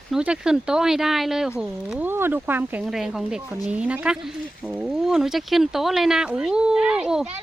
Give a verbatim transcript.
หนูจะขึ้นโต๊ะให้ได้เลยโอ้โหดูความแข็งแรงของเด็กคนนี้นะคะโอ้หนูจะขึ้นโต๊ะเลยนะโอ้โอ้